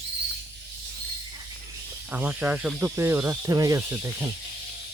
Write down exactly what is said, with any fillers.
আমার সারা শব্দ পেয়ে ওরা থেমে গেছে, দেখেন।